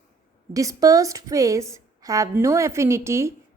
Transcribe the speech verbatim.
Dispersed phase have no affinity